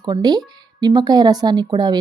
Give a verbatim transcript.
వేసుకోండి. నిమ్మకాయ రసాన్ని కూడా